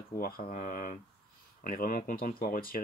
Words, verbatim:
pouvoir, euh, on est vraiment content de pouvoir retirer